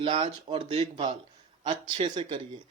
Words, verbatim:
इलाज और देखभाल अच्छे से करिए।